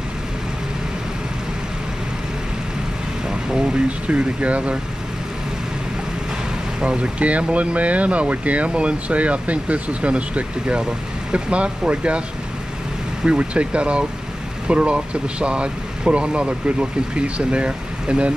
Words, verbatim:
I'll hold these two together. If I was a gambling man, I would gamble and say, I think this is going to stick together. If not, for a guest, we would take that out, put it off to the side, put another good looking piece in there, and then